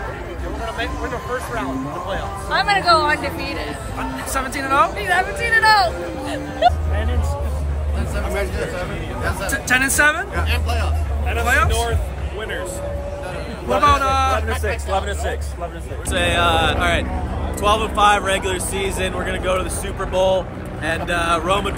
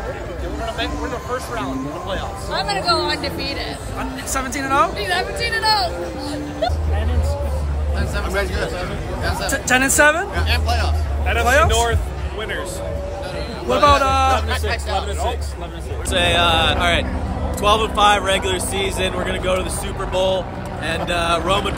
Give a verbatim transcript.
And we're gonna win the first round in the playoffs. I'm gonna go undefeated. seventeen and oh? seventeen and oh. I'm ready to do that. ten and seven? Yeah. And playoffs. N F C North winners. No, no, no. What about uh? eleven and six. eleven and six. eleven and six. Say, uh, all right. twelve and five regular season. We're gonna go to the Super Bowl, and uh, Roma.